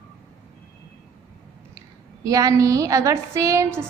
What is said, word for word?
यानी अगर सेम